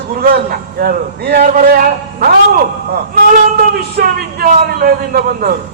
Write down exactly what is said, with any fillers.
ಗುರುಗಳನ್ನ ಯಾರು? ನೀ ಯಾರು ಬರೆಯ? ನಾವು ನಾಲಂದ ವಿಶ್ವವಿದ್ಯಾನಿಲಯದಿಂದ ಬಂದವರು.